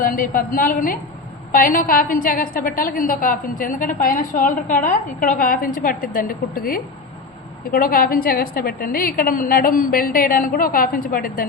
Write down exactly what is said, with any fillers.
అండి పద్నాలుగుని పైన ఒక హాఫ్ ఇంచ్ ఎగస్ట్రా పెట్టాలి, కింద ఒక హాఫ్ ఇంచ్. ఎందుకంటే పైన షోల్డర్ కాడ ఇక్కడ ఒక హాఫ్ ఇంచ్ పట్టిద్దండి కుట్టుకి, ఇక్కడ ఒక హాఫ్ ఇంచ్ ఎగస్ట్రా పెట్టండి. ఇక్కడ నడుము బెల్ట్ వేయడానికి కూడా ఒక హాఫ్ ఇంచ్ పట్టిద్దండి.